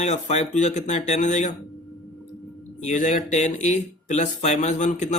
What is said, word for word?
five to जा कितना ten आ जाएगा, ये हो जाएगा टेन ए प्लस फाइव माइनस वन कितना